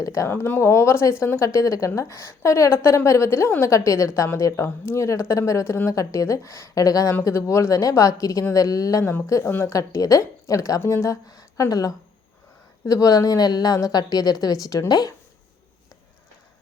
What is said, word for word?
എടുക്കാം. അപ്പോൾ നമുക്ക് ഓവർ സൈസിലൊന്നും കട്ട് ചെയ്തെടുക്കണ്ട, ഒരു ഇടത്തരം പരുവത്തിൽ ഒന്ന് കട്ട് ചെയ്തെടുത്താൽ മതി കേട്ടോ. ഈ ഒരു ഇടത്തരം പരുവത്തിലൊന്ന് കട്ട് ചെയ്ത് എടുക്കാം. നമുക്കിതുപോലെ തന്നെ ബാക്കിയിരിക്കുന്നതെല്ലാം നമുക്ക് ഒന്ന് കട്ട് ചെയ്ത് എടുക്കാം. അപ്പം ഞാൻ എന്താ കണ്ടല്ലോ, ഇതുപോലെ തന്നെ ഞാൻ എല്ലാം ഒന്ന് കട്ട് ചെയ്തെടുത്ത് വെച്ചിട്ടുണ്ടേ.